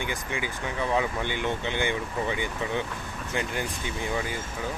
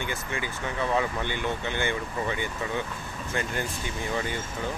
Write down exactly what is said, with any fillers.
ఇక స్ప్లిట్ ఇచ్చినాక వాడు మళ్ళీ లోకల్గా ఎవడు ప్రొవైడ్ చేస్తాడు, మెయింటెనెన్స్ టీమ్ ఎవడు చేస్తాడు